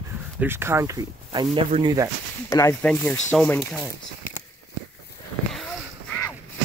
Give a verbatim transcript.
There's concrete. I never knew that. And I've been here so many times.